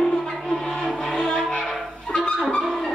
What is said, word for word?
(no speech)